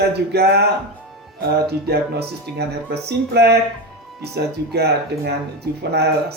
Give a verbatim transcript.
Bisa juga uh, didiagnosis dengan herpes simplex, bisa juga dengan juvenile